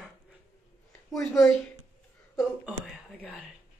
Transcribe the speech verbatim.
Where's my... Oh, oh yeah, I got it.